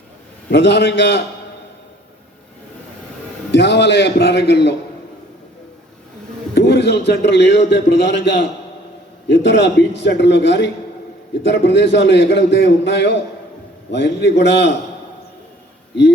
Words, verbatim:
ప్రధానంగా దేవాలయ ప్రారంభంలో టూరిజం సెంటర్లు ఏదైతే ప్రధానంగా ఇతర బీచ్ సెంటర్లో కానీ ఇతర ప్రదేశాల్లో ఎక్కడైతే ఉన్నాయో అవన్నీ కూడా